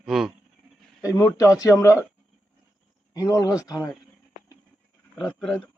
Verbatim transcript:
এই মুহূর্তে আছি আমরা হিঙ্গলগঞ্জ থানায়। রাত প্রায়